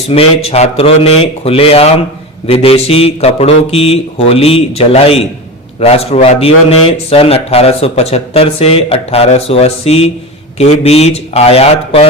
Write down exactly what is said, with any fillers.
इसमें छात्रों ने खुलेआम विदेशी कपड़ों की होली जलाई। राष्ट्रवादियों ने सन अठारह सौ पचहत्तर से अठारह सौ अस्सी के बीच आयात पर